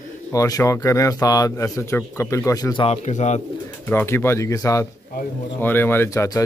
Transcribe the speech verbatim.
और शौक कर रहे हैं उस्ताद एस एच ओ कपिल कौशल साहब के साथ, रॉकी भाजी के साथ और हमारे चाचा